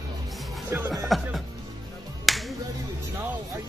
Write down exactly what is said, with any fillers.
Chilling, man. Chilling. Are you ready to? No. Are you